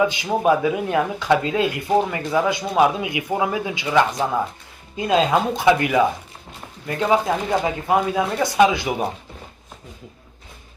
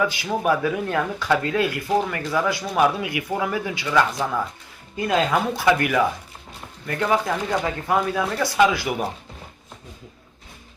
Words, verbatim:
شما بدرین یعنی قبیله غفور میگذاره، شما مردم غفور میدون چه رهزنه، این ای همون قبیله میگه. وقتی همین گفت که فهمیدم میگه سرش دادم.